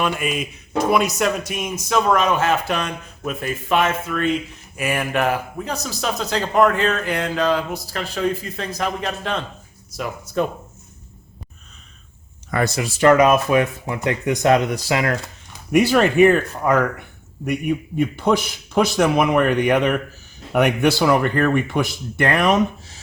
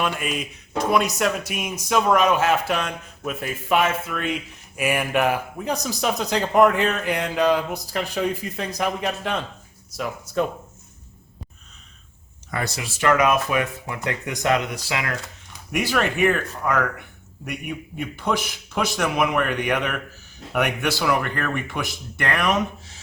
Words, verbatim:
on a twenty seventeen Silverado half ton with a five three, and uh, we got some stuff to take apart here, and uh, we'll just kind of show you a few things how we got it done. So let's go. All right, so to start off with, I want to take this out of the center. These right here are the you you push push them one way or the other. I think this one over here we push down,